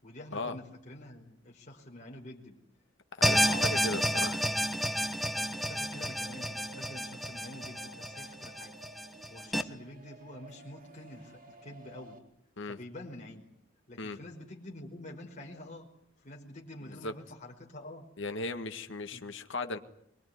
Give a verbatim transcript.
ودي احنا كنا اه فاكرينها الشخص من عينه بيكذب. انا مش فاكر كده الصراحه. انا فاكر كده انا كمان كنت فاكر الشخص من عينه بيكذب، بس هي فكره حاجه، هو الشخص اللي بيكذب هو مش متقن الف- الكذب قوي، امم فبيبان من عينه. لكن في امم ناس بتكذب من غير ما يبان في عينيها، اه في ناس بتكذب من غير ما يبان في بالظبط. حركتها، اه يعني هي مش مش مش قاعده